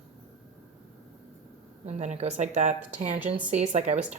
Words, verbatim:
And then it goes like that. The tangencies, like I was